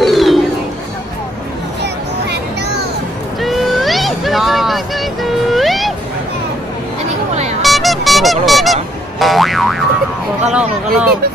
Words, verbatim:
อันนี้คืออะไรอ่ะหัวกะโหลกเหรอหัวกะโหลกหัวกะโหลก